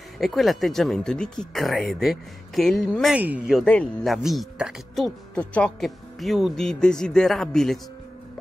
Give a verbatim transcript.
è quell'atteggiamento di chi crede che il meglio della vita, che tutto ciò che più di desiderabile